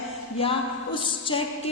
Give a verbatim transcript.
या उस चेक के